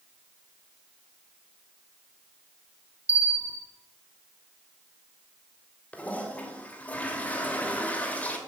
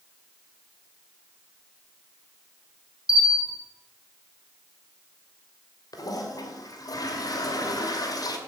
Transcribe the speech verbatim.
(no speech)